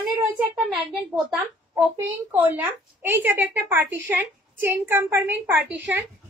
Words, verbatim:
রয়েছে একটা ম্যাগনেট বোতাম, ওপেন করলাম, এই যাবে একটা পার্টিশন, চেন কম্পার্টমেন্ট পার্টিশন,